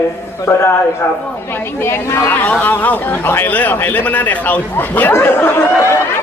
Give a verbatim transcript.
ก็ได้ครับเอาเอาเอาเอาให้เลยเอาให้เลยมันน่าแดกเขา